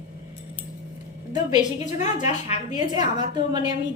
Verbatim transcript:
তো বেশি কিছু না, যা শাক দিয়েছে আমার তো মানে আমি